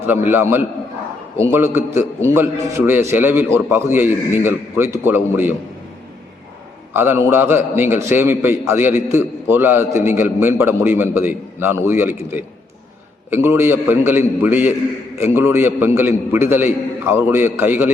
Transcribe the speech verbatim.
இல்லாமல் உங்களுக்கு உங்களுடைய செலவில் ஒரு பகுதியை நீங்கள் குறைத்துக் கொள்ளவும் முடியும். அதன் ஊடாக நீங்கள் சேமிப்பை அதிகரித்து பொருளாதாரத்தில் நீங்கள் மேம்பட முடியும் என்பதை நான் உறுதியளிக்கின்றேன். எங்களுடைய பெண்களின் விடிய எங்களுடைய பெண்களின் விடுதலை அவர்களுடைய கைகளில்